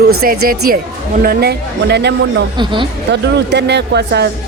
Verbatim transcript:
Usejetie munone munene muno tondu ru tene kwa